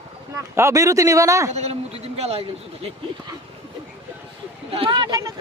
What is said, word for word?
বিরতি নিবা না?